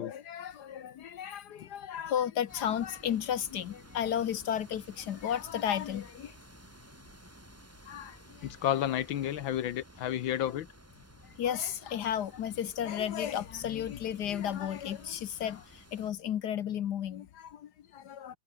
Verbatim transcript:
Oh, that sounds interesting. I love historical fiction. What's the title? It's called The Nightingale. Have you read it? Have you heard of it? Yes, I have. My sister read it, absolutely raved about it. She said it was incredibly moving.